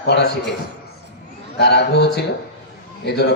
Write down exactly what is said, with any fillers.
পড়া শিখেছে, তার আগ্রহ ছিল, এজন্য